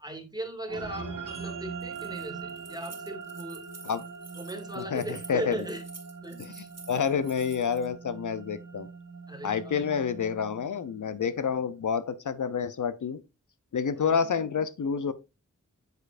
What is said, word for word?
IPL वगैरह आप मतलब देखते हैं कि नहीं वैसे, या आप सिर्फ आप वुमेन्स वाला ही देखते हैं? अरे नहीं यार, मैं सब मैच देखता हूँ। अरे आईपीएल में भी देख रहा हूँ, मैं मैं देख रहा हूँ, बहुत अच्छा कर रहे हैं इस बार टीम। लेकिन थोड़ा सा इंटरेस्ट लूज हो